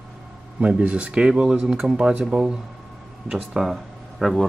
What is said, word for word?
Maybe this cable is incompatible, just a regular